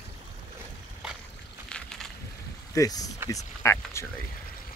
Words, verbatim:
This is actually